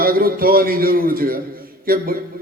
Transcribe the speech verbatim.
જાગૃત થવાની જરૂર છે કે